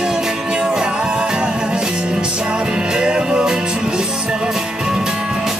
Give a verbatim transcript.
in your eyes, inside an arrow to the sun.